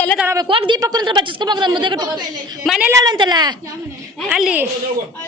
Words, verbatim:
ಎಲ್ಲ ತಗೋಬೇಕು. ಹೋಗಿ ದೀಪಕ್ ಹತ್ರ ಬಚ್ಚಿಸ್ಕೊಂಬೋಗ್ರ ಮುದ್ದೆ ಮನೇಲಿ ಅವಳಂತಲ್ಲ ಅಲ್ಲಿ